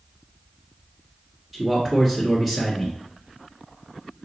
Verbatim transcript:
She walked towards the door beside me.